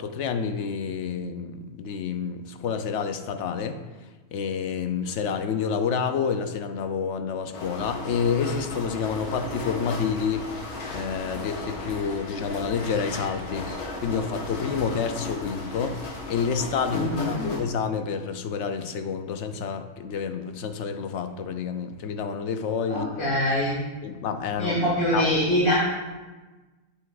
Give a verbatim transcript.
tre anni di, di scuola serale statale, e serale, quindi io lavoravo e la sera andavo, andavo a scuola, e esistono, si chiamano patti formativi, eh, detti più, diciamo, alla leggera, i salti. Quindi ho fatto primo, terzo, quinto, e l'estate ho imparato l'esame per superare il secondo senza, di averlo, senza averlo fatto praticamente. Mi davano dei fogli, Ok, ma erano quindi un po' più di, di,